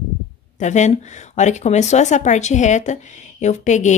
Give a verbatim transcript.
Tá vendo? A hora que começou essa parte reta, eu peguei